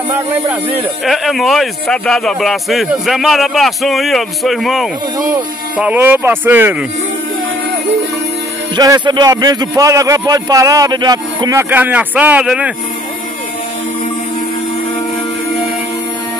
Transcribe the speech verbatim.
Camargo lá em Brasília. É, é nóis, tá dado um abraço aí. Zé Mário, abração aí, ó, do seu irmão. Tamo junto. Falou, parceiro. Já recebeu a bênção do padre, agora pode parar, beber uma, comer uma carne assada, né?